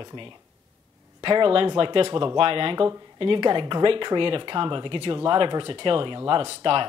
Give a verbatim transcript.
with me. Pair a lens like this with a wide angle, and you've got a great creative combo that gives you a lot of versatility and a lot of style.